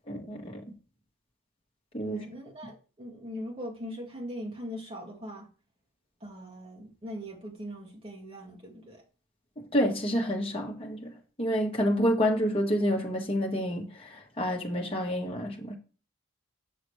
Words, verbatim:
嗯嗯嗯，比如说，那那你你如果平时看电影看的少的话，呃，那你也不经常去电影院了，对不对？对，其实很少感觉，因为可能不会关注说最近有什么新的电影啊，准备上映了什么。